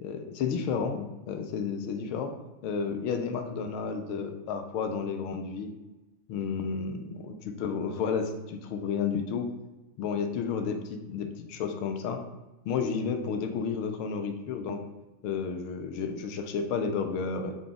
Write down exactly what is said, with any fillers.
Euh, c'est différent, euh, c'est c'est différent. Euh, Il y a des McDonald's euh, parfois dans les grandes villes. Hmm, tu peux, voilà, si tu trouves rien du tout. Bon, il y a toujours des petites, des petites choses comme ça. Moi, j'y vais pour découvrir d'autres nourritures, donc euh, je, je, je cherchais pas les burgers